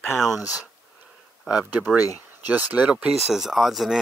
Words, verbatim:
pounds of debris. Just little pieces, odds and ends.